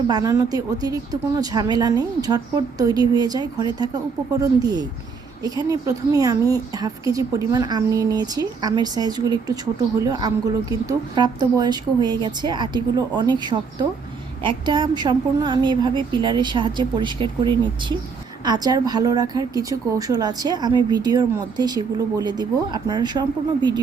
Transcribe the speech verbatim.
বানানোতে অতিরিক্ত কোনো ঝামেলা নেই, ঝটপট তৈরি হয়ে যায় ঘরে থাকা উপকরণ দিয়েই। এখানে প্রথমে আমি হাফ কেজি পরিমাণ আম নিয়ে নিয়েছি। আমের সাইজগুলো একটু ছোট হলেও আমগুলো কিন্তু প্রাপ্তবয়স্ক হয়ে গেছে, আটিগুলো অনেক শক্ত। একটা আম সম্পূর্ণ আমি এভাবে পিলারের সাহায্যে পরিষ্কার করে নিচ্ছি। আচার ভালো রাখার কিছু কৌশল আছে, আমি ভিডিওর মধ্যে সেগুলো বলে দিব, আপনারা সম্পূর্ণ ভিডিও